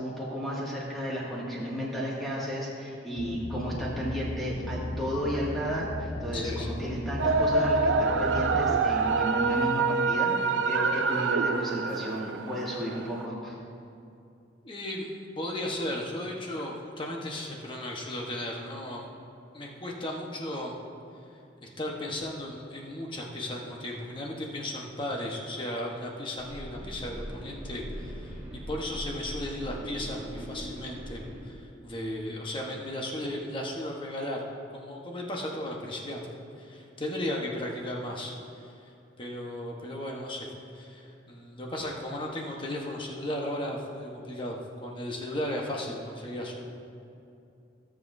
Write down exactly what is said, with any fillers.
un poco más acerca de las conexiones mentales que haces y cómo estás pendiente al todo y al nada. Entonces, sí, como tienes tantas cosas a las que estar pendientes en, en una misma partida, creo que tu nivel de concentración puede subir un poco. Y podría ser. Yo de hecho, justamente ese es el problema que suelo tener, ¿no? Me cuesta mucho estar pensando en, en muchas piezas al mismo tiempo. Generalmente pienso en pares, o sea, una pieza mía y una pieza del oponente, y por eso se me suelen ir las piezas muy fácilmente. De, o sea, me, me las suele, la suelo regalar, como, como me pasa a todos los principiantes. Tendría que practicar más, pero, pero bueno, no sé. Lo que pasa es que como no tengo teléfono celular ahora, es complicado. Con el celular era fácil conseguir eso.